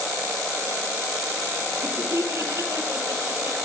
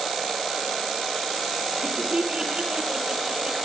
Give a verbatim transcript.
(no speech)